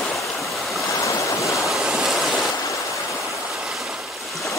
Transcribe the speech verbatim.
(no speech)